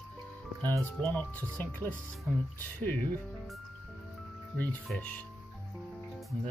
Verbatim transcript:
has one octosynchlis and two reed fish.